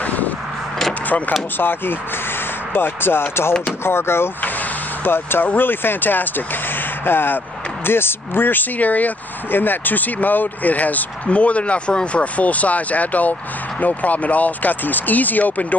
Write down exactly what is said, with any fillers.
from Kawasaki, but uh, to hold your cargo. But uh, really fantastic. Uh, this rear seat area in that two-seat mode, it has more than enough room for a full-size adult, no problem at all. It's got these easy open doors.